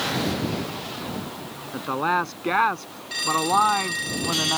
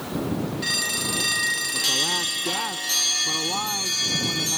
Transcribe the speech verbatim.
At the last gasp, but alive when the